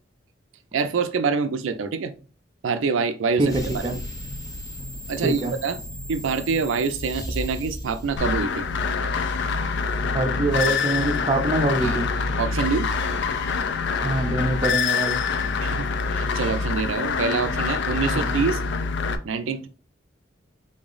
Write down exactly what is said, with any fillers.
Air force के बारे में पूछ लेता हूँ, ठीक है? भारतीय वायु ठीक है वायुसेना के ठीक बारे है में। अच्छा, ठीक ये है। बता कि भारतीय वायु सेना सेना की स्थापना कब हुई थी? भारतीय वायुसेना की स्थापना कब हुई थी? ऑप्शन दो। हाँ देने पड़ेंगे भाई। चलो ऑप्शन दे रहा हूँ। पहला ऑप्शन है उन्नीस सौ तीस, नाइनटीन